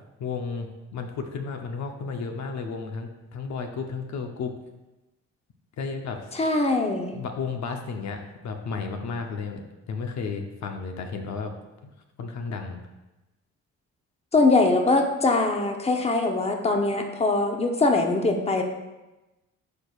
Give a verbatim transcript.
วงมันผุดขึ้นมามันงอกขึ้นมาเยอะมากเลยวงทั้งทั้งบอยกรุ๊ปทั้งเกิร์ลกรุ๊ปได้แบบใช่วงบัสอย่างเงี้ยแบบใหม่มากๆเลยยังไม่เคยฟังเลยแต่เห็นว่าแบบค่อนข้างดังส่วนใหญ่เราก็จะคล้ายๆกับว่าตอนเนี้ยพอยุคสมัยมันเปลี่ยนไป